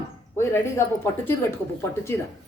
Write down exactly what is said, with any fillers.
పోయి రెడీగా పో, పట్టు చీర కట్టుకోపో, పట్టు చీర